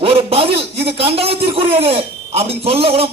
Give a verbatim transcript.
ஒரு பதில் இது கண்டனத்திற்குரியது அப்படின்னு சொல்ல கூட